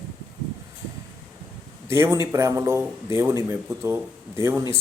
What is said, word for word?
దేవుని ప్రేమలో, దేవుని మెప్పుతో, దేవుని